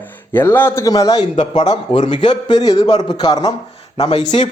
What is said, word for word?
எல்லாத்துக்கும் மேலே இந்த படம் ஒரு மிகப்பெரிய எதிர்பார்ப்பு காரணம் நம்ம இசை